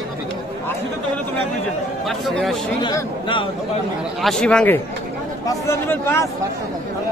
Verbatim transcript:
আশি ভাঙে পাঁচ হাজার নেবেন পাঁচ